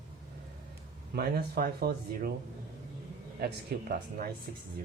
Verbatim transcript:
minus five forty, x cubed plus nine sixty.